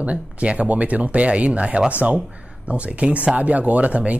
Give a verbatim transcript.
né? Quem acabou metendo um pé aí na relação, não sei. Quem sabe agora também